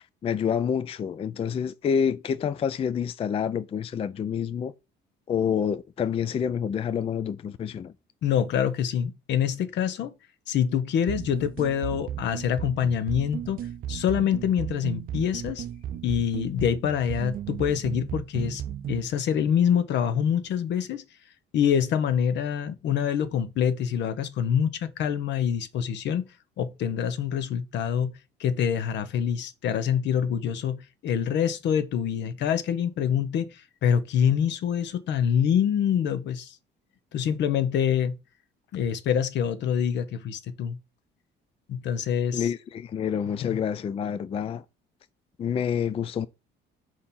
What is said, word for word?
Me ayuda mucho. Entonces, eh, ¿qué tan fácil es de instalar? ¿Lo puedo instalar yo mismo? ¿O también sería mejor dejarlo a manos de un profesional? No, claro que sí. En este caso, si tú quieres, yo te puedo hacer acompañamiento solamente mientras empiezas y de ahí para allá tú puedes seguir porque es, es hacer el mismo trabajo muchas veces y de esta manera, una vez lo completes y lo hagas con mucha calma y disposición, obtendrás un resultado que te dejará feliz, te hará sentir orgulloso el resto de tu vida. Y cada vez que alguien pregunte, pero ¿quién hizo eso tan lindo? Pues tú simplemente eh, esperas que otro diga que fuiste tú. Entonces, Listo, ingeniero, muchas gracias. La verdad, me gustó